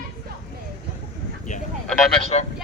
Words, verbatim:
Yeah. Am I messed up?